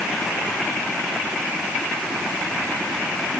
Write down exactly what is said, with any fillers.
(no speech)